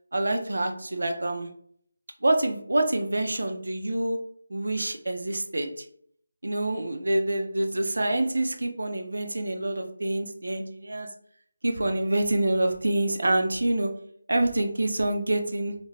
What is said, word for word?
I'd like to ask you, like, um, what in, what invention do you wish existed? You know, the, the the the scientists keep on inventing a lot of things. The engineers keep on inventing a lot of things, and you know, everything keeps on getting